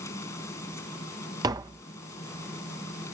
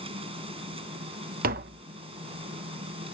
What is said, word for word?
(no speech)